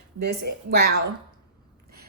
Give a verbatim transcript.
This, wow.